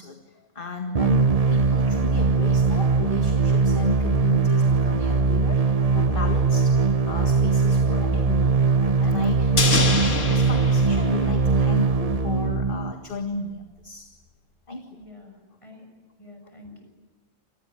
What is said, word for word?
And through the embrace that relationships and communities become healthier, more balanced uh, spaces for everyone. And I appreciate this conversation. I would like to thank you for uh, joining me on this. Thank you. Yeah, I yeah, thank you.